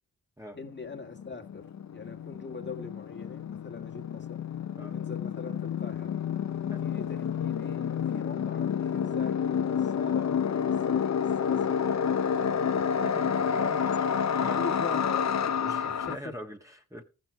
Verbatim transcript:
آه. إني أنا أسافر، يعني أكون جوا دولة معينة، مثلا أجيت مصر، آه. أنزل مثلا في القاهرة، تيجي تحكي لي في مطعم كثير زاكي السلطة السلطة. يا راجل